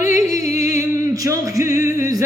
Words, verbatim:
Çok güzel.